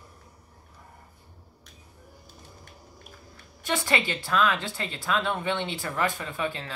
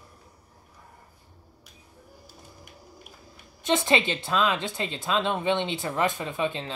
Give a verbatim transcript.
Just take your time. Just take your time. Don't really need to rush for the fucking...